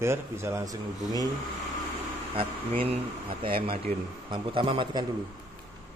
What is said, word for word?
bisa langsung hubungi admin A T M Madiun. Lampu utama matikan dulu.